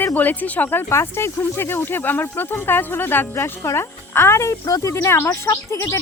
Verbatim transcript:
বলেছি সকাল পাঁচটায় ঘুম থেকে উঠে আমার প্রথম কাজ হলো দাঁত ব্রাশ করা। আর এই প্রতিদিনে আমার সব থেকে